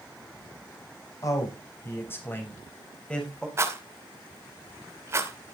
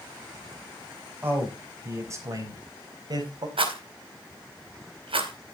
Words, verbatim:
"Oh," he exclaimed, "if